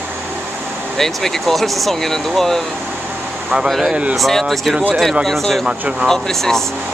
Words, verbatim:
Det är inte så mycket kvar i säsongen ändå. Nej, bara elva grundseriematcher. Ja, precis. Ja.